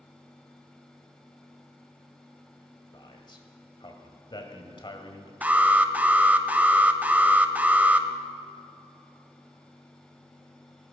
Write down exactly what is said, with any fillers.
That the entire